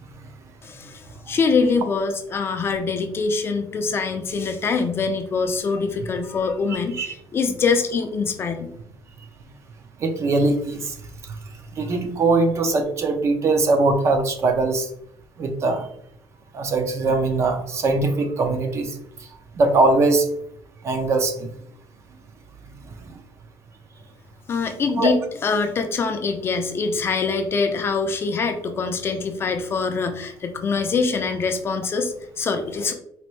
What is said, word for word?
She really was. Uh, her dedication to science in a time when it was so difficult for women is just in- inspiring. It really is. Did it go into such uh, details about her struggles with uh, uh, sexism in uh, scientific communities? That always angers me. Uh, it did uh, touch on it, yes. It's highlighted how she had to constantly fight for uh, recognition and responses. Sorry,